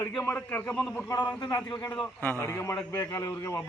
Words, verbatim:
ಅಡಿಗೆ ಮಾಡಕ್ ಕರ್ಕೊಂಡ್ ಬಂದು ಬಿಟ್ಕೊಡೋರು ಅಂತ ನಾನು ತಿಳ್ಕೊಂಡಿದ್ದು. ಅಡಿಗೆ ಮಾಡಕ್ ಬೇಕಲ್ಲ ಇವ್ರಿಗೆ ಒಬ್ಬ